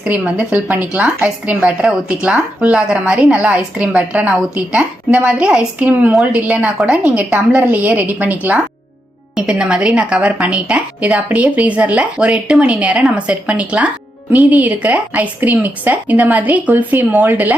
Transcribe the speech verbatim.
Ice cream வந்து fill பண்ணிக்கலாம். Ice cream பேட்டரை ஊத்திக்கலாம். Full ஆகிற மாதிரி நல்லா ஐஸ்கிரீம் பேட்டரை நான் ஊத்திட்டேன். இந்த மாதிரி ஐஸ்கிரீம் மோல்டு இல்லைன்னா கூட நீங்க டம்ளர்லயே ரெடி பண்ணிக்கலாம். இப்ப இந்த மாதிரி நான் கவர் பண்ணிட்டேன். இதை அப்படியே ஃப்ரீசர்ல ஒரு எட்டு மணி நேரம் நம்ம செட் பண்ணிக்கலாம். மீதி இருக்கிற ஐஸ்கிரீம் மிக்சர் இந்த மாதிரி குல்ஃபி மோல்டுல